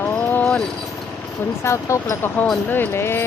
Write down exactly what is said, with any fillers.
ร้อนฝนเศร้าตกแล้วก็ฮ้อนเลยแหละ